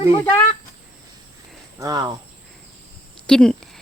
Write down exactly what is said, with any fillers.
บ่จักอ้าวกิน